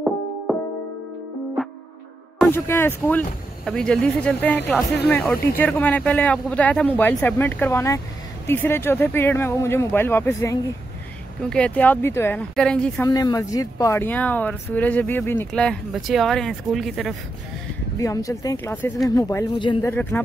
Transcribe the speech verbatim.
पहुंच चुके हैं स्कूल, अभी जल्दी से चलते हैं क्लासेस में। और टीचर को मैंने पहले आपको बताया था मोबाइल सबमिट करवाना है, तीसरे चौथे पीरियड में वो मुझे मोबाइल वापस देंगी, क्योंकि एहतियात भी तो है ना। करें जी, सामने मस्जिद, पहाड़ियाँ और सूरज अभी अभी निकला है। बच्चे आ रहे हैं स्कूल की तरफ, अभी हम चलते हैं क्लासेस में। मोबाइल मुझे अंदर रखना